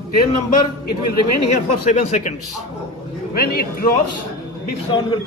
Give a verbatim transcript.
Tail number, it will remain here for seven seconds. When it drops, beep sound will